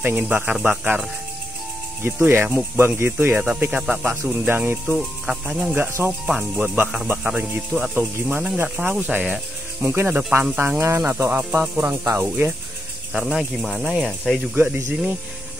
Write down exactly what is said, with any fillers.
pengen bakar-bakar gitu ya, mukbang gitu ya. Tapi kata Pak Sundang itu katanya nggak sopan buat bakar-bakaran gitu atau gimana, nggak tahu saya. Mungkin ada pantangan atau apa, kurang tahu ya. Karena gimana ya, saya juga di sini